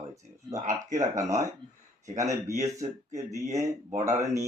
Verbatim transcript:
হয়েছে, শুধু আটকে রাখা নয়, সেখানে বিএসএফকে দিয়ে বর্ডারে নিয়ে